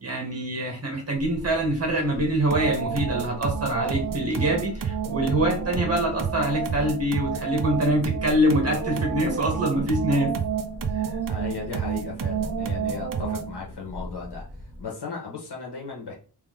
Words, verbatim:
يعني إحنا محتاجين فعلًا نفرّق ما بين الهواية المفيدة اللي هتأثّر عليك بالإيجابي، والهواية التانية بقى اللي هتأثّر عليك سلبي وتخلّيك وأنت نايم تتكلّم وتقتّل في الناس وأصلًا ما فيش ناس. هي دي حقيقة فعلًا، هي دي أتّفق معاك في الموضوع ده، بس أنا بُص أنا دايمًا ب